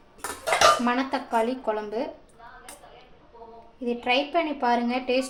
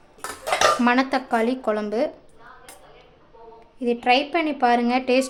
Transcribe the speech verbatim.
மணத்தக்காளி குழம்பு. இது ட்ரை பண்ணி பாருங்கள், டேஸ்ட்